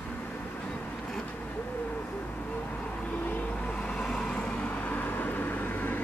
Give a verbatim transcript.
(no speech)